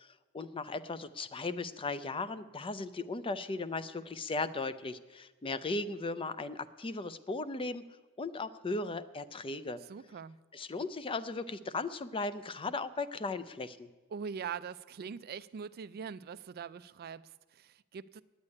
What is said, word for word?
Und nach etwa so zwei bis drei Jahren, da sind die Unterschiede meist wirklich sehr deutlich. Mehr Regenwürmer, ein aktiveres Bodenleben und auch höhere Erträge. Super. Es lohnt sich also wirklich dran zu bleiben, gerade auch bei kleinen Flächen. Oh ja, das klingt echt motivierend, was du da beschreibst. Gibt